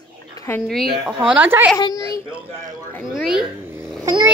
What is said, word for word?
Henry, hold on tight, Henry. Henry, Henry.